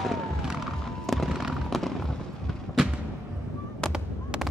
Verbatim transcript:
(no speech)